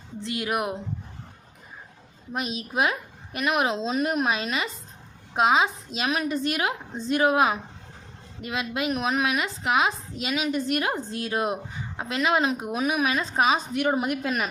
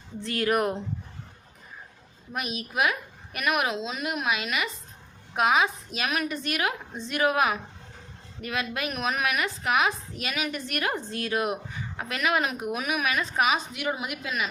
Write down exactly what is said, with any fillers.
Zero. Equal என்ன வரும்? ஒன்று minus cos M into zero ஜீரோவா டிவைட் பை இங்கே one minus cos n into zero zero. அப்போ என்ன வரும் நமக்கு? ஒன்று மைனஸ் காஸ் ஜீரோட மதிப்பு என்ன?